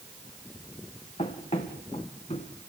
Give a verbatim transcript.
(no speech)